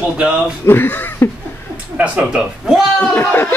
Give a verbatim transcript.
Gov. That's no Dove. Whoa!